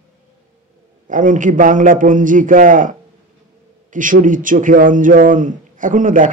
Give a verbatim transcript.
এমনকি বাংলা পঞ্জিকা, কিশোরীর চোখে অঞ্জন এখনো দেখা